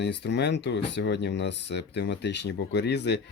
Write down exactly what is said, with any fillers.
інструменту. Сьогодні в нас пневматичні бокорізи.